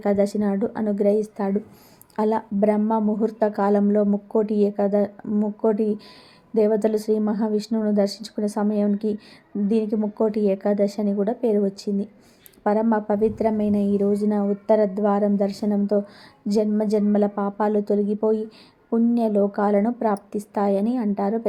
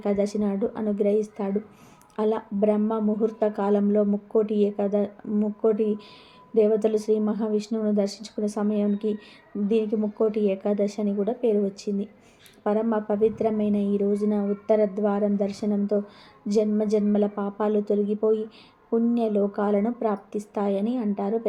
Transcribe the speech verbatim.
ఏకాదశి నాడు అనుగ్రహిస్తాడు. అలా బ్రహ్మ ముహూర్త కాలంలో ముక్కోటి ఏకాద ముక్కోటి దేవతలు శ్రీ మహావిష్ణువును దర్శించుకునే సమయానికి దీనికి ముక్కోటి ఏకాదశి అని కూడా పేరు వచ్చింది. పరమ పవిత్రమైన ఈ రోజున ఉత్తర ద్వారం దర్శనంతో జన్మ జన్మల పాపాలు తొలగిపోయి పుణ్యలోకాలను ప్రాప్తిస్తాయని అంటారు.